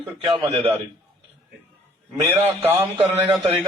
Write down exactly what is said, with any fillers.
तो क्या मजेदारी। मेरा काम करने का तरीका